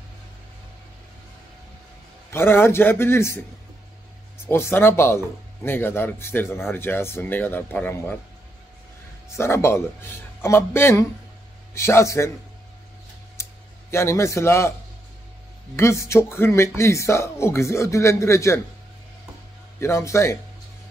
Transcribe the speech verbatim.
Para harcayabilirsin. O sana bağlı. Ne kadar istersen harcayasın, ne kadar param var. Sana bağlı. Ama ben şahsen yani mesela kız çok hürmetliyse o kızı ödüllendireceksin. You know what I'm saying?